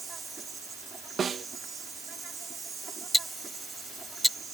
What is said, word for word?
(no speech)